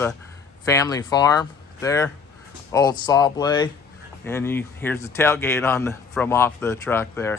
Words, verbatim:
a family farm there, old saw blade, and you, here's the tailgate on the, from off the truck there.